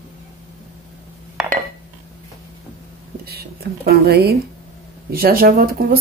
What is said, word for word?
Deixa eu tampando aí. E já já volto com você.